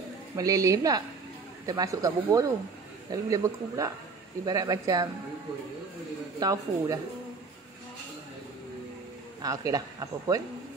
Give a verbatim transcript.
meleleh pula. Termasuk kat bubur tu. Tapi bila beku pula, ibarat macam tofu dah. Ha, okey dah. Apa pun.